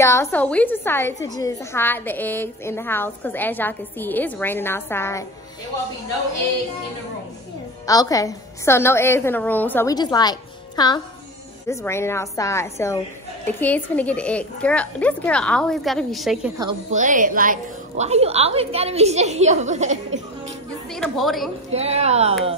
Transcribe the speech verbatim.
Y'all, so we decided to just hide the eggs in the house because as y'all can see, it's raining outside. There will be no eggs in the room. Okay, so no eggs in the room. So we just like, huh? It's raining outside, so the kids finna get the eggs. Girl, this girl always gotta be shaking her butt. Like, why you always gotta be shaking your butt? You see the booty? Girl.